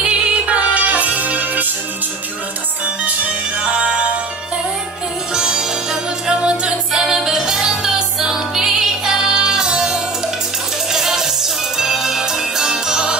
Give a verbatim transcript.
Sento più la tua scancera. Baby, abbiamo tramonto insieme bevendo sangria. Adesso non